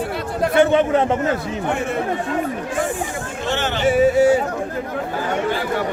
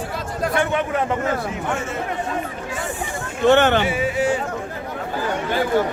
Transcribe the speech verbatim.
Serwa buramba kuna zimwe. Torara.